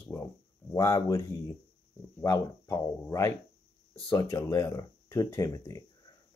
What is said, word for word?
well, why would he, why would Paul write such a letter to Timothy?